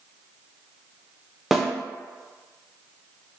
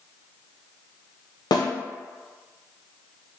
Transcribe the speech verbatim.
(no speech)